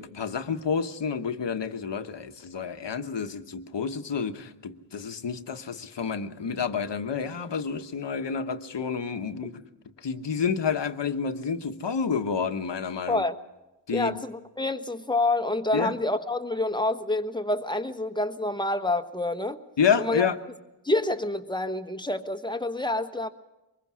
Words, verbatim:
ein paar Sachen posten und wo ich mir dann denke, so Leute, ey, ist das euer Ernst, dass das jetzt so postet? So, du, das ist nicht das, was ich von meinen Mitarbeitern will. Ja, aber so ist die neue Generation. Und die, die sind halt einfach nicht mehr, die sind zu faul geworden, meiner Meinung nach. Voll. Ja, Die, zu bequem, zu faul und dann haben ja, die auch tausend Millionen Ausreden für was eigentlich so ganz normal war früher, ne? Wo ja, man gar ja. nicht diskutiert hätte mit seinem Chef. Das wäre einfach so, ja, ist klar,